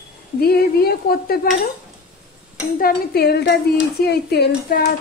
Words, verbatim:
দিয়ে দিয়ে করতে পারো, কিন্তু আমি তেলটা দিয়েছি, এই তেলটা